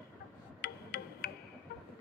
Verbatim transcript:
(no speech)